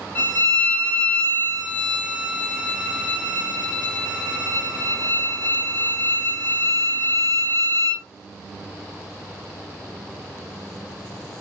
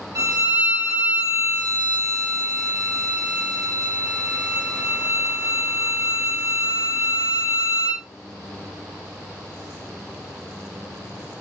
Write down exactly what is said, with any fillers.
(no speech)